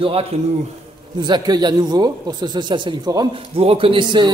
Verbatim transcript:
L'Oracle nous, nous accueille à nouveau pour ce Social Selling Forum. Vous reconnaissez